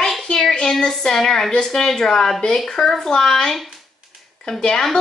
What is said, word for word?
Right here in the center, I'm just going to draw a big curved line, come down below.